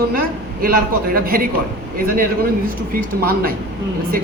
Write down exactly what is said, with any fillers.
এলার কত এটা ভ্যারি করে, এই জন্য এটা কোনো নির্দিষ্ট ফিক্সড মান নাই।